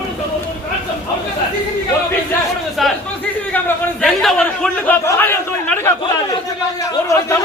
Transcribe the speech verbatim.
எந்த ஒரு பொண்ணுக்கு பாலியல் தொழில் நடக்க கூடாது.